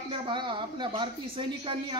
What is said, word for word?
आपल्या आपल्या भारतीय सैनिकांनी